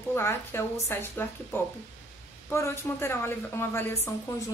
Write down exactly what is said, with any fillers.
popular, que é o site do Arquipop. Por último, terá uma avaliação conjunta